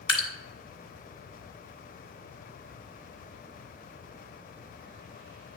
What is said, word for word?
(no speech)